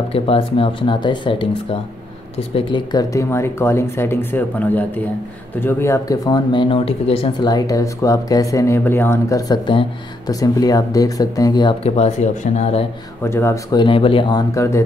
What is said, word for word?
आपके पास में ऑप्शन आता है सेटिंग्स का, तो इस पर क्लिक करते ही हमारी कॉलिंग सेटिंग से ओपन हो जाती है। तो जो भी आपके फ़ोन में नोटिफिकेशंस लाइट है उसको आप कैसे इनेबल या ऑन कर सकते हैं, तो सिंपली आप देख सकते हैं कि आपके पास ये ऑप्शन आ रहा है, और जब आप इसको इनेबल या ऑन कर देते